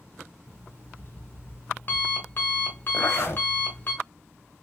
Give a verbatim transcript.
(no speech)